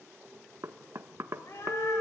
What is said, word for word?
(no speech)